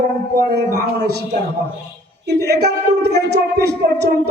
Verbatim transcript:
পরে ভাঙনের শিকার হয়। কিন্তু একাত্তর থেকে চব্বিশ পর্যন্ত